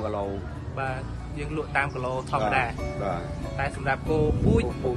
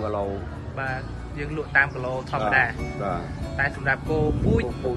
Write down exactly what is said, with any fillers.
lô và dương lụa tam lô thom đà tại sùng đạp cô bụi